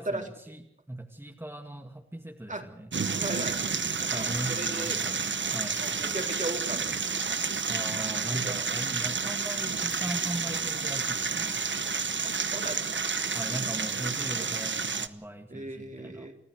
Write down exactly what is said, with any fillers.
新しくちなんかちいかわのハッピーセットですよね。はいはい。それでめちゃめちゃ多かった。ああ、なんか販売一旦販売するらしいですね。そうだね。はい、なんかもう ユーチューブ で販売みたいな。